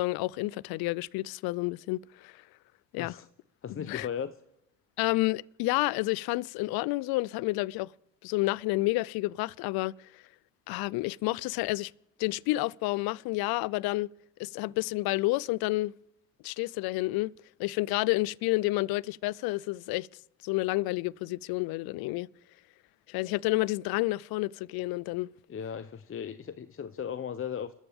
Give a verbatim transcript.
auch Innenverteidiger gespielt. Das war so ein bisschen, ja. Hast, hast du nicht gefeiert? ähm, ja, also ich fand es in Ordnung so und es hat mir, glaube ich, auch so im Nachhinein mega viel gebracht, aber ähm, ich mochte es halt, also ich den Spielaufbau machen, ja, aber dann ist ein bisschen den Ball los und dann stehst du da hinten. Und ich finde, gerade in Spielen, in denen man deutlich besser ist, ist es echt so eine langweilige Position, weil du dann irgendwie, ich weiß, ich habe dann immer diesen Drang, nach vorne zu gehen und dann... Ja, ich verstehe. Ich, ich, ich hatte auch immer sehr, sehr oft